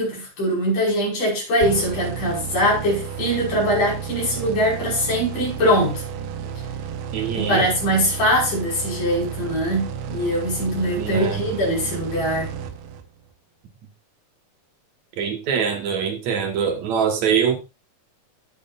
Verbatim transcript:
pro futuro. Muita gente é tipo, é isso, eu quero casar, ter filho, trabalhar aqui nesse lugar pra sempre e pronto. E... e parece mais fácil desse jeito, né? E eu me sinto meio perdida nesse lugar. Eu entendo, eu entendo. Nossa, eu